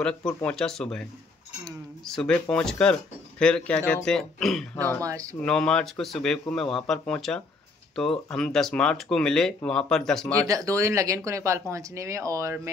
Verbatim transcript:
गोरखपुर पहुंचा सुबह सुबह पहुंचकर फिर क्या कहते हैं हाँ नौ मार्च को सुबह को मैं वहां पर पहुंचा। तो हम दस मार्च को मिले वहां पर। दस मार्च दो दिन लगे इनको नेपाल पहुंचने में और मैं